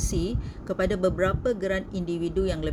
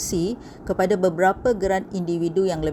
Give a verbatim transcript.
kepada beberapa geran individu yang lebih